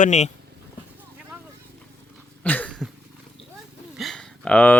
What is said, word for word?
นี่เออ